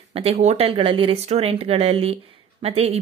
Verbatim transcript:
ಮತ್ತು ಹೋಟೆಲ್ಗಳಲ್ಲಿ, ರೆಸ್ಟೋರೆಂಟ್ಗಳಲ್ಲಿ, ಮತ್ತು